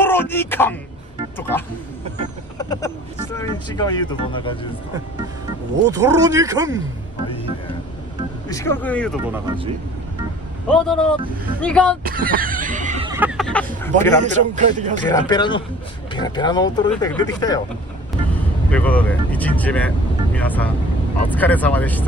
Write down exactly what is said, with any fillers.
ロニ感とかちなみに時間言うとどんな感じですか？大トロニ感。あ、いいね。石川君言うとどんな感じ？大トロニ感。バリエーション変えてきました。ペラペラのペラペラの大トロニ感が出てきたよ。ということでいちにちめ皆さんお疲れ様でした。